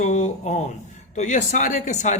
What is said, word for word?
on. तो ये सारे के सारे